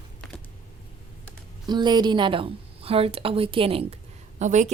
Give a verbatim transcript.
Lady Nadon, Heart Awakening. Awakening